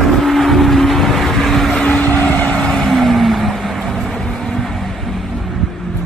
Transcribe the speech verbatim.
(no speech)